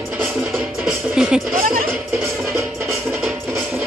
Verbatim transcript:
करो करो